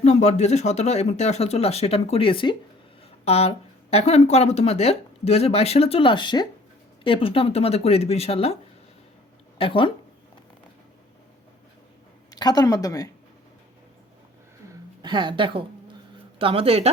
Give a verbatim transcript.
নম্বর দুই হাজার সতেরো এবং তেরো সালে চলে আসছে, এটা আমি করিয়েছি। আর এখন আমি করাবো তোমাদের দুই হাজার বাইশ সালে চলে আসছে, এই প্রশ্নটা আমি তোমাদের করিয়ে দেবো ইনশাল্লাহ। এখন খাতার মাধ্যমে, হ্যাঁ দেখো তো আমাদের এটা